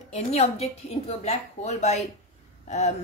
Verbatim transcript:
any object into a black hole by um,